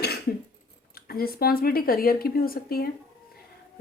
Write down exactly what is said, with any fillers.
responsibility career की भी हो सकती है,